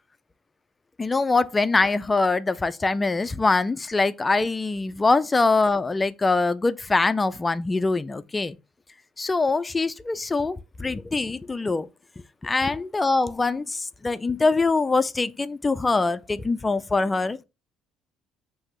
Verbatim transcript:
You know what, when I heard the first time is once, like I was uh, like a good fan of one heroine, okay. So she used to be so pretty to look. And uh, once the interview was taken to her taken for, for her,